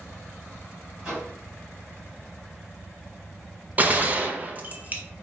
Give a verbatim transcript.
(no speech)